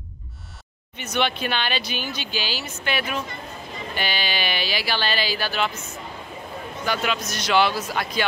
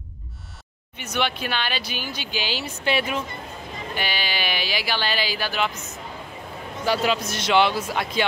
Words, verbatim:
Visu aqui na área de Indie Games, Pedro. É, e aí, galera aí da Drops, da Drops de Jogos, aqui ó.